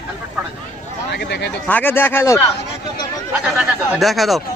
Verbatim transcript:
আগে দেখাই দাও, দেখা দাও।